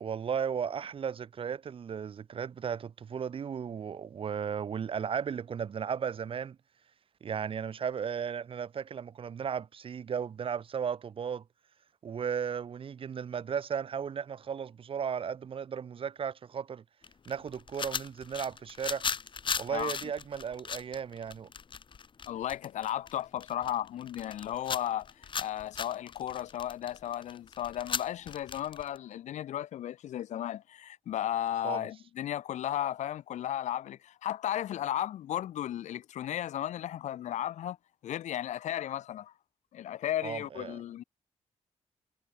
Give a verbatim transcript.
والله هو احلى ذكريات الذكريات بتاعت الطفوله دي و... و... والالعاب اللي كنا بنلعبها زمان. يعني انا مش عارف، آه، احنا فاكر لما كنا بنلعب سيجا وبنلعب سبع طوبات و... ونيجي من المدرسه نحاول ان احنا نخلص بسرعه على قد ما نقدر المذاكره عشان خاطر ناخد الكوره وننزل نلعب في الشارع. والله هي اه دي اجمل أو... ايام يعني. والله كانت العاب تحفه بصراحه يا محمود، يعني اللي هو آه سواء الكوره سواء ده سواء ده سواء ده ما بقاش زي زمان. بقى الدنيا دلوقتي ما بقتش زي زمان، بقى خالص. الدنيا كلها فاهم، كلها العاب إلك- حتى عارف الالعاب برضو الالكترونيه زمان اللي احنا كنا بنلعبها غير دي، يعني الاتاري مثلا، الاتاري اه وال